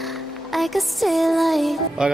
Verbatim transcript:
I could stay like